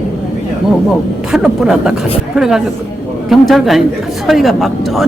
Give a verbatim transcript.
뭐, 뭐, 팔로 뿌렸다 가자. 그래가지고 경찰관이 서희가 막 저